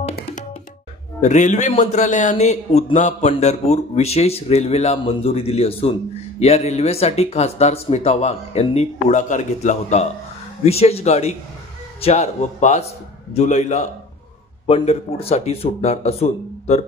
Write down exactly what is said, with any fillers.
Railway मंत्रालयाने उधना पंढरपूर विशेष रेल्वेला मंजुरी दिली असून या रेल्वेसाठी खासदार स्मिता वाघ यांनी पुढाकार घेतला होता। विशेष गाडी चार व पाच जुलैला पंढरपूरसाठी सुटणार असून तर